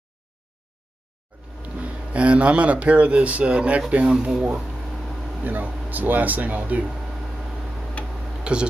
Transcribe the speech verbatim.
And I'm going to pare this uh, neck down more. You know, it's the last thing I'll do. Because it's